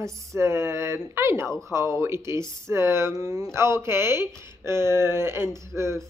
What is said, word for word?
Uh, I know how it is. Um, okay, uh, and uh,